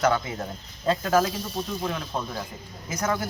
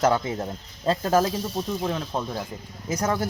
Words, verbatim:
চারা পেয়ে যাবেন। একটা ডালে কিন্তু প্রচুর পরিমাণে ফল ধরে আছে। এছাড়াও কিন্তু